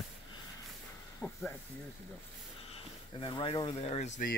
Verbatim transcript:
That's years ago. And then right over there is the